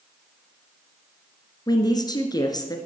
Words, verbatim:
When these two gifts, the